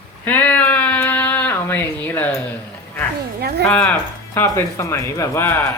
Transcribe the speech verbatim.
ฮ่าเอามาอย่างนี้เลยอ่ะถ้าถ้าเป็นสมัยแบบว่า